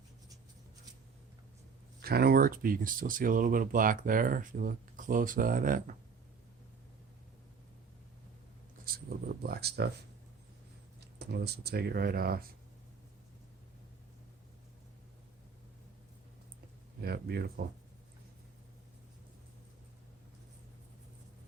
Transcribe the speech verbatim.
Kind of works, but you can still see a little bit of black there if you look close at it. See a little bit of black stuff. Well, this will take it right off. Yeah, beautiful.